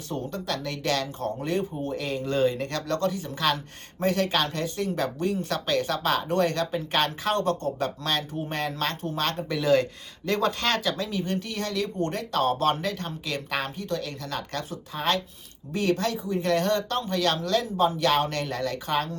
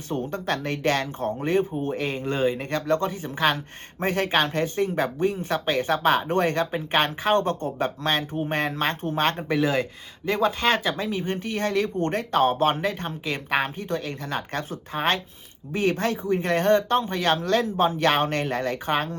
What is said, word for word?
สูงตั้งแต่ในแดนของลิเวอร์พูลเองเลยนะครับแล้วก็ที่สำคัญไม่ใช่การเพรสซิ่งแบบวิ่งสเปะสปะด้วยครับเป็นการเข้าประกบแบบแมนทูแมนมาร์คทูมาร์คกันไปเลยเรียกว่าแทบจะไม่มีพื้นที่ให้ลิเวอร์พูลได้ต่อบอลได้ทำเกมตามที่ตัวเองถนัดครับสุดท้ายบีบให้ควีนแคลเฮอร์ต้องพยายามเล่นบอลยาวในหลายๆครั้ง